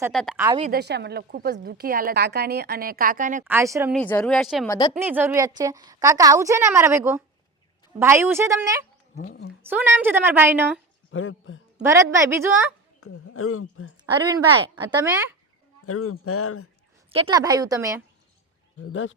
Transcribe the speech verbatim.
સતત આવી દશા મતલબ ખૂબ જ દુઃખી હાલત કાકાની અને કાકાને આશ્રમની જરૂરિયાત છે, મદદની જરૂરિયાત છે. કાકા આવું છે ને અમારા ભેગો? ભાઈ છે તમને? શું નામ છે તમારા ભાઈનો? ભરતભાઈ. બીજું? અરવિંદભાઈ. તમે? કેટલા ભાઈઓ તમે? દસ